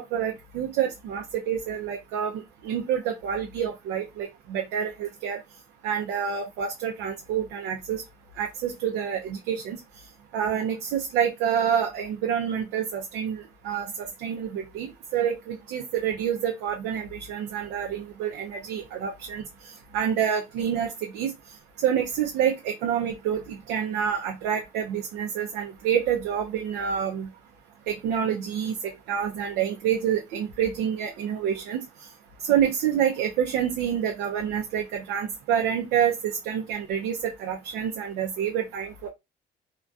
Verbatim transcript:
for like future smart cities uh, like um, improve the quality of life, like better healthcare and uh, faster transport and access access to the educations. Uh, next is like uh, environmental sustain uh, sustainability, so like which is reduce the carbon emissions and uh, renewable energy adoptions and uh, cleaner cities. So next is like economic growth. It can uh, attract uh, businesses and create a job in um, technology sectors and encourage encouraging uh, innovations. So next is like efficiency in the governance, like a transparent uh, system can reduce the corruptions and uh, save a time for